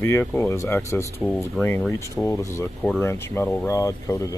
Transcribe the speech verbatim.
Vehicle is Access Tools green reach tool. This is a quarter inch metal rod coated in